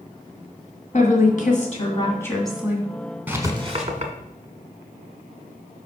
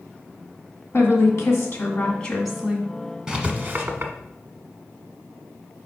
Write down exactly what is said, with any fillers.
Beverly kissed her rapturously.